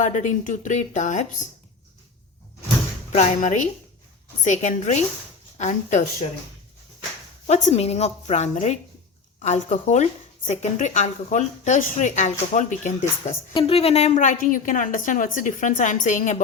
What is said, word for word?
Divided into three types: primary, secondary and tertiary. What's the meaning of primary alcohol, secondary alcohol, tertiary alcohol? We can discuss. Secondary, when I am writing, you can understand what's the difference I am saying about